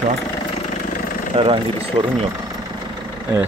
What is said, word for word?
Şu an herhangi bir sorun yok. Evet.